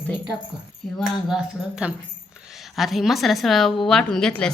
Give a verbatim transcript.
ते टाक हे वांग असं थांब. आता हे मसाला सगळा वाटून घेतलाय